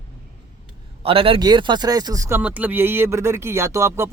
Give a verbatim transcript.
और अगर गियर फंस रहा है तो उसका मतलब यही है ब्रदर कि या तो आपका